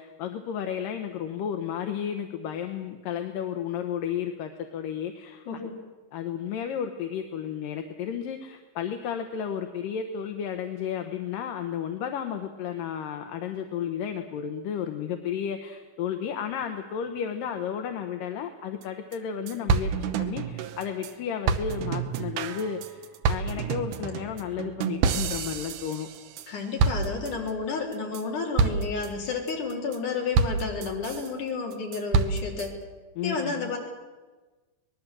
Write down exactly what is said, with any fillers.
வகுப்பு வரையெல்லாம் எனக்கு ரொம்ப ஒரு மாதிரியே எனக்கு பயம் கலந்த ஒரு உணர்வோடையே இருக்கும், அச்சத்தோடையே. அது அது உண்மையாவே ஒரு பெரிய தோல்விங்க. எனக்கு தெரிஞ்சு பள்ளி காலத்துல ஒரு பெரிய தோல்வி அடைஞ்சேன் அப்படின்னா, அந்த ஒன்பதாம் வகுப்புல நான் அடைஞ்ச தோல்வி தான் எனக்கு ஒரு வந்து ஒரு மிகப்பெரிய தோல்வி. ஆனா அந்த தோல்விய வந்து அதோட நான் விடல. அதுக்கு அடுத்தத வந்து நான் முயற்சி பண்ணி அத வெற்றியா வந்து மாத்துனது வந்து அ எனக்கே ஒரு சில நேரம் நல்லது பண்ணிட்டோன்ற மாரிலாம் தோணும். கண்டிப்பா. அதாவது நம்ம உணர் நம்ம உணர்றோம் இல்லையா? அது சில பேர் வந்து உணரவே மாட்டாங்க. நம்மளால முடியும் அப்படிங்கிற ஒரு விஷயத்த. இதே வந்து ம். அந்த